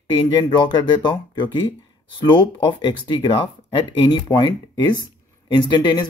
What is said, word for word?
tangent draw कर देता हूं क्योंकि slope of x T graph at any point is instantaneous